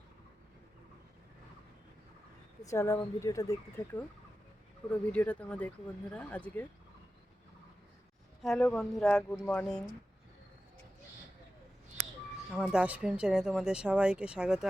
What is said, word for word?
তো চলো আমার ভিডিওটা দেখতে থাকো, পুরো ভিডিওটা তোমরা দেখো বন্ধুরা আজকে। হ্যালো বন্ধুরা, গুড মর্নিং। আমার দাস ফ্রেম চ্যানেলে তোমাদের সবাইকে স্বাগত।